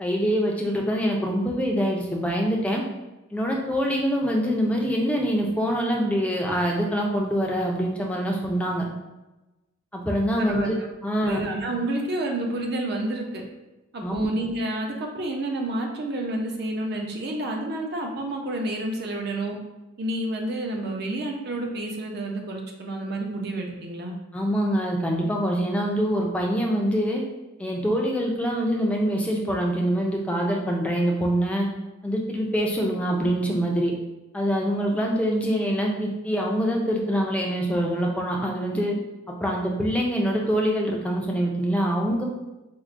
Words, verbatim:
கையிலேயே வச்சுக்கிட்டு இருக்கது எனக்கு ரொம்பவே இதாயிடுச்சு. பயந்துட்டேன். என்னோட தோழிகளும் வந்து இந்த மாரி "என்ன நீனு ஃபோனெல்லாம் இப்படி அ இதுக்கெல்லாம் கொண்டு வர?" அப்படின்ற மாரிலாம் சொன்னாங்க. அப்புறம் தான் வந்து பரவால்ல. ஆ. அ ஆனா உங்களுக்கே அந்த புரிதல் வந்திருக்கு. அப்போ ஆமா. நீங்க அதுக்கப்புறம் என்னென்ன மாற்றங்கள் வந்து செய்யணும்னு நெனச்சீங்க? இல்ல அதனால தான் அப்பா, அம்மா கூட நேரம் செலவிடணும். இனி வந்து நம்ம வெளியாட்களோட பேசுறத வந்து குறைச்சுக்கணும். அந்த மாரி முடிவு எடுத்தீங்களா? ஆமாங்க. அது கண்டிப்பா குறைச்சேன். ஏன்னா வந்து ஒரு பையன் வந்து என் தோழிகளுக்கெல்லாம் வந்து இந்த மாரி மெசேஜ் போட ஆரம்பிச்சேன். இந்த மாரி வந்து காதல் பண்றேன் இந்த பொண்ண. வந்து திருப்பி பேச சொல்லுங்க அப்படின்ற மாதிரி. அது அதுங்களுக்கெல்லாம் தெரிஞ்சு என்னையெல்லாம் திட்டி அவங்க தான் திருத்துனாங்களே என்னைய சொ சொல்லப்போனா. அது வந்து அப்புறம் அந்த பிள்ளைங்க என்னோட தோழிகள் இருக்காங்கன்னு சொன்னேன் பார்த்தீங்களா? அவங்க